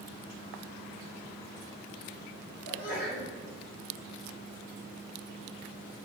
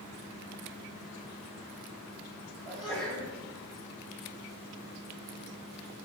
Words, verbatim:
(no speech)